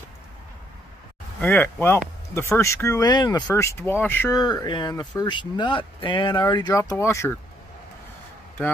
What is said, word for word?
Okay, well, the first screw in, the first washer, and the first nut, and I already dropped the washer.